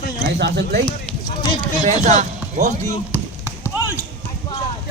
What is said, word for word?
Nice hustle play. Depensa. Boss D.